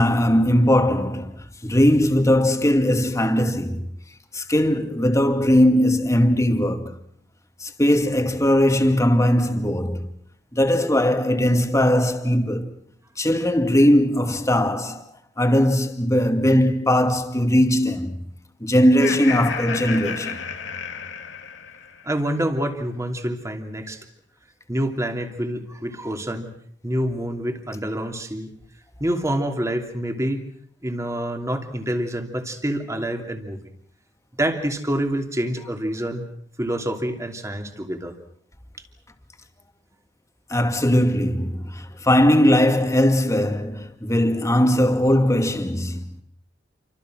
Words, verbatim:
um, important. Dreams without skill is fantasy. Skill without dream is empty work. Space exploration combines both. That is why it inspires people. Children dream of stars, adults b- build paths to reach them, generation after generation. I wonder what humans will find next. New planet will with ocean, new moon with underground sea, new form of life maybe in a not intelligent but still alive and moving. That discovery will change a reason, philosophy and science together. Absolutely. Finding life elsewhere will answer all questions.